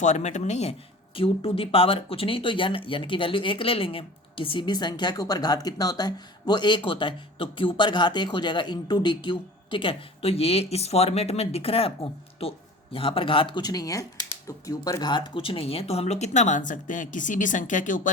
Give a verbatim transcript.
Format में नहीं है, क्यू टू दी पावर कुछ नहीं तो यन यन की वैल्यू एक ले लेंगे। किसी भी संख्या के ऊपर घात कितना होता है, वो एक होता है, तो क्यू पर घात एक हो जाएगा इंटू डी क्यू, ठीक है। तो ये इस फॉर्मेट में दिख रहा है आपको, तो यहाँ पर घात कुछ नहीं है, तो क्यू पर घात कुछ नहीं है, तो हम लोग कितना मान सकते हैं, किसी भी संख्या के ऊपर